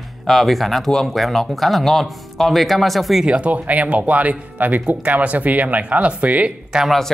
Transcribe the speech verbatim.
À, vì khả năng thu âm của em nó cũng khá là ngon. Còn về camera selfie thì là thôi anh em bỏ qua đi, tại vì cụm camera selfie em này khá là phế. Camera